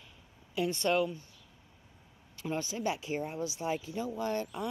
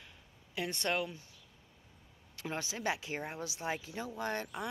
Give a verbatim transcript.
And so when I was sitting back here, I was like, you know what?